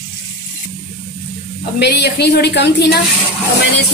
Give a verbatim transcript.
अब मेरी यखनी थोड़ी कम थी ना, तो मैंने